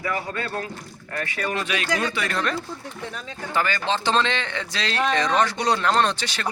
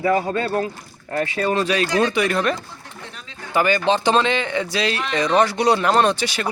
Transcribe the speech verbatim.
দেওয়া হবে এবং সে অনুযায়ী গুড় তৈরি হবে। তবে বর্তমানে যেই রসগুলো নামানো হচ্ছে সেগুলো